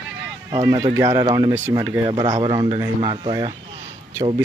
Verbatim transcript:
और मैं तो ग्यारह राउंड में सिमट गया, बराबर राउंड नहीं मार पाया। चौबीस